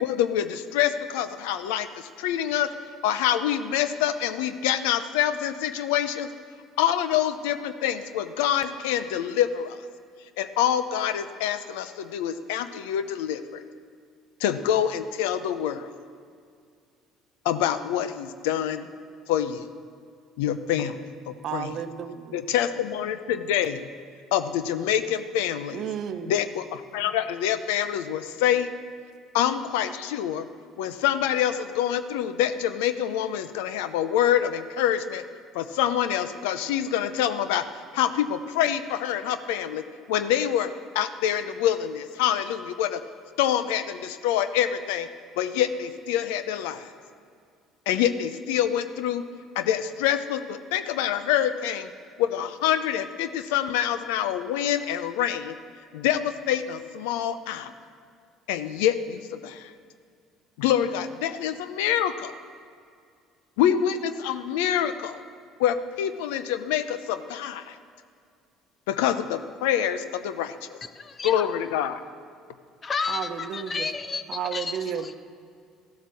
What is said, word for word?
whether we're distressed because of how life is treating us or how we've messed up and we've gotten ourselves in situations, all of those different things where God can deliver us. And all God is asking us to do is, after you're delivered, to go and tell the world about what he's done for you, your family, or friends. The testimonies today of the Jamaican families mm. that were, found out that their families were safe. I'm quite sure when somebody else is going through, that Jamaican woman is going to have a word of encouragement for someone else, because she's going to tell them about how people prayed for her and her family when they were out there in the wilderness. Hallelujah. Where the storm had them destroyed everything, but yet they still had their lives. And yet they still went through that stressful. But think about a hurricane with one hundred fifty some miles an hour wind and rain, devastating a small island, and yet you survived. Glory to God. That is a miracle. We witnessed a miracle where people in Jamaica survived because of the prayers of the righteous. Glory to God. Hallelujah. Hallelujah.